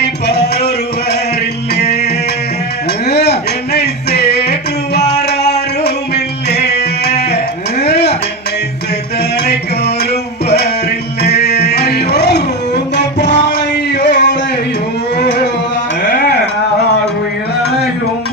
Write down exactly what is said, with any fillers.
என்னை சேற்றுவாரும் இல்லே, என்னை சேதனை கோருவர் இல்லே. ஐயோ பாளையோடையோ